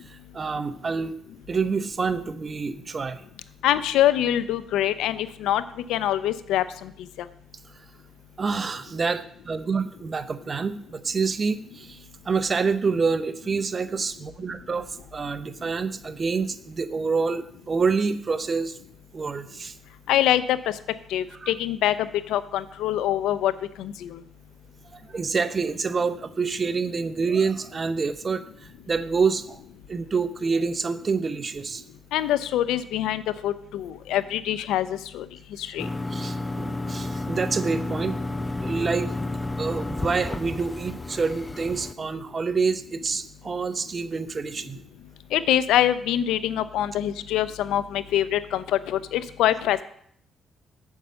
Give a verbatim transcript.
Um, I'll. It'll be fun to be try. I'm sure you'll do great, and if not, we can always grab some pizza. Ah, that a good backup plan. But seriously, I'm excited to learn. It feels like a small act of uh, defiance against the overall overly processed world. I like the perspective, taking back a bit of control over what we consume. Exactly, it's about appreciating the ingredients and the effort that goes into creating something delicious. And the stories behind the food too. Every dish has a story, history. That's a great point. Like uh, why we do eat certain things on holidays, it's all steeped in tradition. It is. I have been reading up on the history of some of my favorite comfort foods. It's quite fascinating.